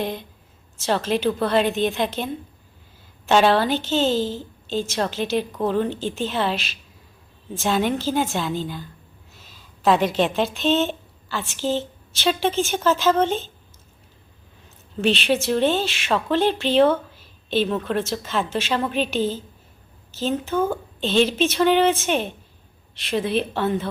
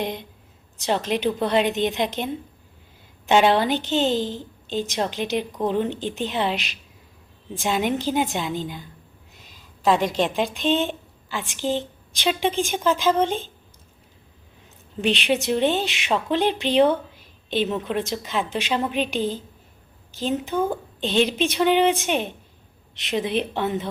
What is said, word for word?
Chocolate উপহারে দিয়ে থাকেন তারা অনেকেই এই চকলেটের করুণ ইতিহাস জানেন কি না জানি না। তাদের জ্ঞাতার্থে আজকে ছোট্ট কিছু কথা বলি। বিশ্বজুড়ে সকলের প্রিয় এই মুখরোচক খাদ্য সামগ্রীটি কিন্তু এর পিছনে রয়েছে শুধুই অন্ধ